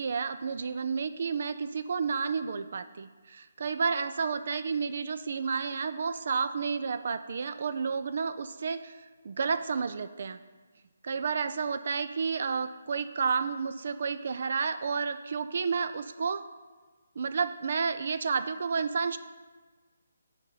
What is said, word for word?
है अपने जीवन में कि मैं किसी को ना नहीं बोल पाती। कई बार ऐसा होता है कि मेरी जो सीमाएँ हैं वो साफ़ नहीं रह पाती हैं और लोग ना उससे गलत समझ लेते हैं। कई बार ऐसा होता है कि अ, कोई काम मुझसे कोई कह रहा है और क्योंकि मैं उसको मतलब मैं ये चाहती हूँ कि वो इंसान